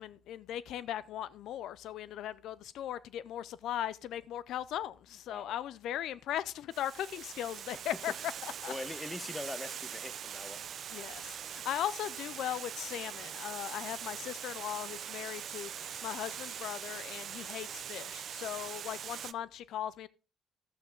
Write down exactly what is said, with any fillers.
And, and they came back wanting more, so we ended up having to go to the store to get more supplies to make more calzones. So I was very impressed with our cooking skills there. Well, at least you know that recipe's a hit from now on. Yes. I also do well with salmon. Uh, I have my sister-in-law who's married to my husband's brother, and he hates fish. So, like, once a month she calls me